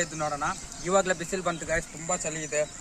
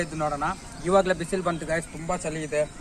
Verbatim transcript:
ಇದು ನೋಡೋಣ. ಇವಾಗಲೇ ಬಿಸಿಲು ಬಂತು ಗೈಸ್, ತುಂಬಾ ಚಳಿ ಇದೆ.